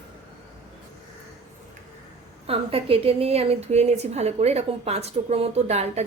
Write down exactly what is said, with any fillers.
আমটা কেটে নিয়ে আমি ধুয়ে নিয়েছি ভালো করে, এরকম পাঁচ টুকরো মতো ডালটা